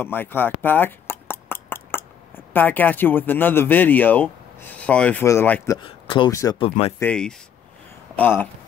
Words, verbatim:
My Clack Pack, back at you with another video. Sorry for the, like the close-up of my face. Uh,